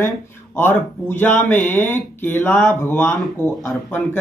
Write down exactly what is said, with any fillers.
और पूजा में केला भगवान को अर्पण करें।